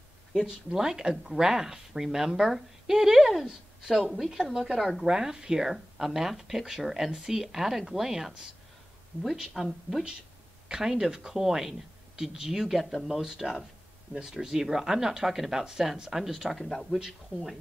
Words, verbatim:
It's like a graph, remember? It is. So we can look at our graph here, a math picture, and see at a glance which, um, which kind of coin did you get the most of, Mister Zebra? I'm not talking about cents. I'm just talking about which coin.